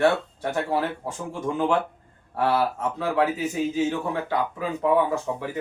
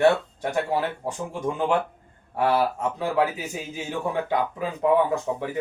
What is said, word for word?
যাই হোক, চাচাকে অনেক অসংখ্য ধন্যবাদ। আর আপনার বাড়িতে এসে এই যে এইরকম একটা আপ্যায়ন পাওয়া আমরা সব বাড়িতে